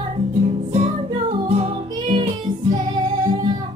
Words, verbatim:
solo quisiera